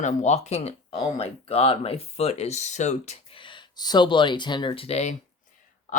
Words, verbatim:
when I'm walking. Oh my god, my foot is so, t so bloody tender today.